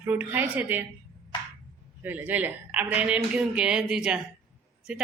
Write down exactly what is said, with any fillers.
fruit ખાય છે તે જોઈ લે જોઈ લે આપણે એને એમ કીધું કે દીજા